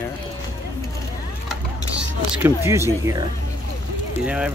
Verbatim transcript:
It's confusing here. You know,